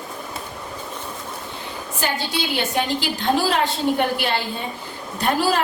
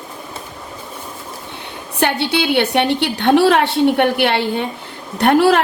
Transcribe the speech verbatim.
Sagittarius यानी कि धनु राशि निकल के आई है। धनु